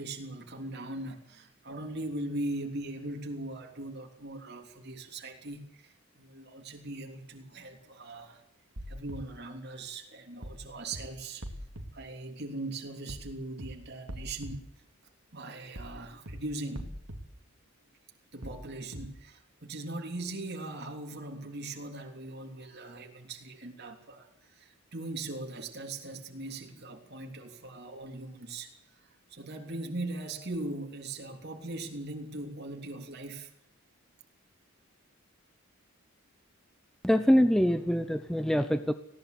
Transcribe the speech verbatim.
Will come down, not only will we be able to uh, do a lot more uh, for the society, we will also be able to help uh, everyone around us and also ourselves by giving service to the entire nation by uh, reducing the population, which is not easy. Uh, however, I'm pretty sure that we all will uh, eventually end up uh, doing so. That's that's that's the basic uh, point of uh, all humans. So that brings me to ask you: is uh, population linked to quality of life? Definitely, it will definitely affect the